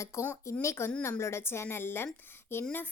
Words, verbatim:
வணக்கம். இன்றைக்கி வந்து நம்மளோட சேனலில் என்ன